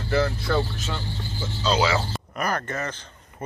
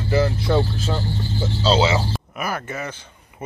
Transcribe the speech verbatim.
done choke or something, but oh well. All right, guys.